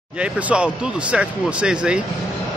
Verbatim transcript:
E aí pessoal, tudo certo com vocês aí?